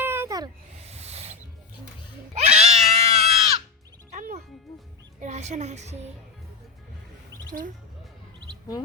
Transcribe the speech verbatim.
ration হাসি